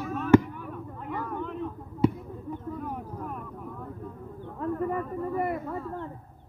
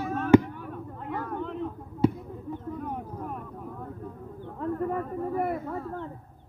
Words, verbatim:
Anzırattı mı be? Hadi bari.